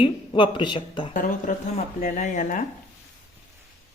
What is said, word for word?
वापरू शकता. सर्वप्रथम आपल्याला याला